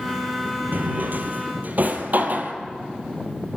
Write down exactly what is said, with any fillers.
(no speech)